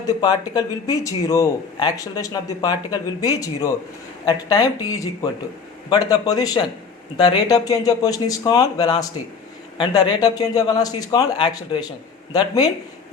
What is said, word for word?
the particle will be zero. Acceleration of the particle will be zero at time t is equal to. But the position, the rate of change of position is called velocity, and the rate of change of velocity is called acceleration. That means